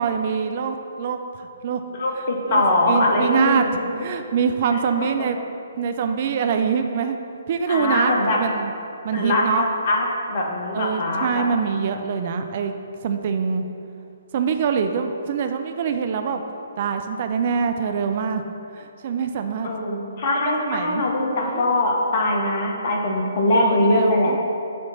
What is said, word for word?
จะมีโรคโรคโรคติดต่ออะไรมีนาฏมีความซอมบี้ในในซอมบี้อะไรอย่างนี้ไหมพี่ก็ดูนะมันมันฮิตเนาะแบบเออใช่มันมีเยอะเลยนะไอ้ something ซอมบี้เกาหลีก็ส่วนใหญ่ซอมบี้เกาหลีเห็นแล้วแบบตายฉันตายแน่ๆเธอเร็วมากฉันไม่สามารถถ้าถ้าสมัยเราดูจับก็ตายนะตายเป็นคนแรกในเรื่องเลยแหละ